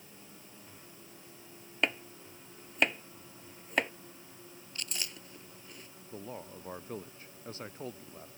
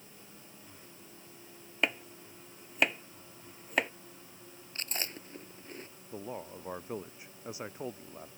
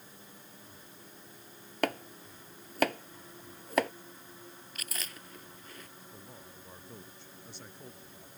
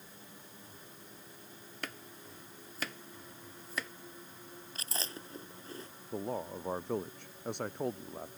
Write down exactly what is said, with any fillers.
The law of our village, as I told you last